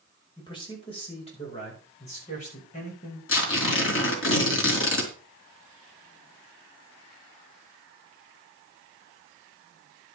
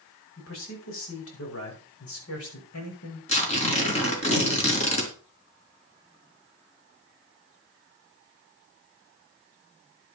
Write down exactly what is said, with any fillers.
He perceived the sea to the right, and scarcely anything.